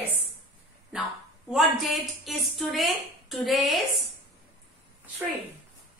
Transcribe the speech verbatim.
Yes. Now, what date is today? Today is three.